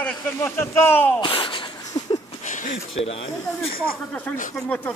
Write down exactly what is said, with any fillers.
Spermozzato! Ce l'hai?